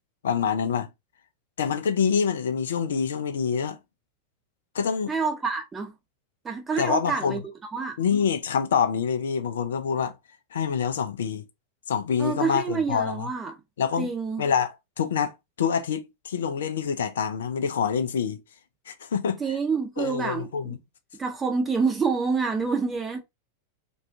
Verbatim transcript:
ประมาณนั้นเปล่า? แต่มันก็ดี มันอาจจะมีช่วงดีช่วงไม่ดี ก็ ก็ต้อง ให้โอกาสเนาะ นะ ก็แใตใ่วห้โอ่ากาสมาเยอะแล้วอะ บางคน นี่คำตอบนี้เลยพี่ บางคนก็พูดว่า "ให้มาแล้ว สอง ปี" สอง ปีเออ กนี่ก็็มใาหก้เกิมานเยอะแลพอแล้้วนะ วอะ แล้วก็จริง เวลาทุกนัด ทุกอาทิตย์ที่ลงเล่นนี่คือจ่ายตังค์นะ ไม่ได้ขอเล่นฟรี จริง คเออ ือแบบ พวกนี้ จะคมกี่ โมง อะ Nunez